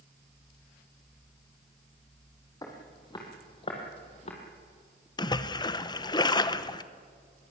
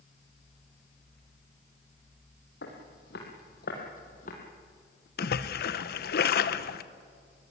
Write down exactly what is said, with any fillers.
(no speech)